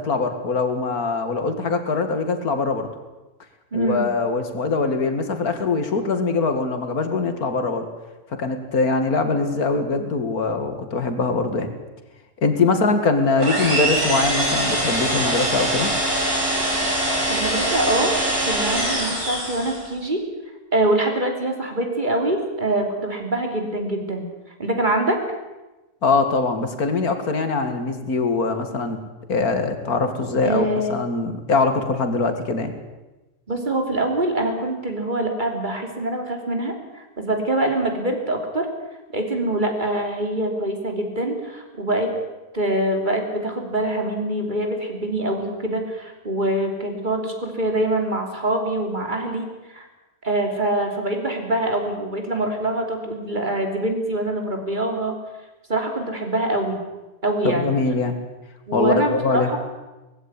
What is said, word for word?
اطلع بره، ولو ما ولو قلت حاجه اتكررت قبل كده تطلع بره برضه. و... واسمه ايه ده، واللي بيلمسها في الاخر ويشوط لازم يجيبها جون، لو ما جابهاش جون يطلع بره برضه. فكانت يعني لعبه لذيذه قوي بجد، و... وكنت بحبها برضه يعني. انت مثلا كان ليكي مدرس معين مثلا بتحبيه في المدرسه او كده؟ المدرسة اه في المدرسة بتاعتي وانا في كيجي، آه ولحد دلوقتي هي صاحبتي قوي، آه كنت بحبها جدا جدا. انت كان عندك؟ اه طبعا، بس كلميني اكتر يعني عن الميس دي، ومثلا إيه اتعرفتوا ازاي، او آه مثلا ايه علاقتكم لحد دلوقتي كده يعني. بص، هو في الاول انا كنت اللي هو لا بحس ان انا بخاف منها، بس بعد كده بقى لما كبرت اكتر لقيت انه لا، هي كويسه جدا، وبقت بقت بتاخد بالها مني، وهي بتحبني قوي وكده، وكانت بتقعد تشكر فيا دايما مع اصحابي ومع اهلي. آه، ف- فبقيت بحبها قوي، وبقيت لما اروح لها تقعد تقول لا دي بنتي وانا اللي مربياها. بصراحه كنت بحبها قوي قوي طب يعني. جميل يعني، والله وانا برافو بصراحه عليك.